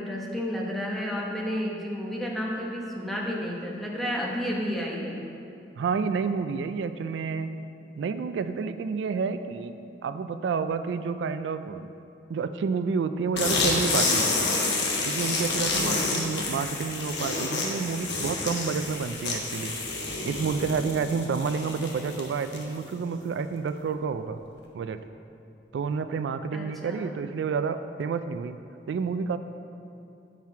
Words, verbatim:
Interesting लग रहा है और मैंने जी मूवी का नाम कभी सुना भी नहीं था, लग रहा है अभी अभी आई है। हाँ, ये नई मूवी है, ये एक्चुअल में नई मूवी कह सकते हैं, लेकिन ये है कि आपको पता होगा कि जो काइंड ऑफ जो अच्छी मूवी होती है वो ज़्यादा चल नहीं पाती है, क्योंकि उनकी अच्छी तरह से मार्केटिंग मार्केटिंग नहीं हो पाती, क्योंकि ये मूवी बहुत कम बजट में बनती है एक्चुअली। इस मूवी का आई थिंक आई थिंक ब्रह्मालिंग का मतलब बजट होगा, आई थिंक मुश्किल से मुश्किल आई थिंक दस करोड़ का होगा बजट, तो उन्होंने अपनी मार्केटिंग नहीं अच्छा। करी, तो इसलिए वो ज़्यादा फेमस नहीं हुई, लेकिन मूवी काफ़ी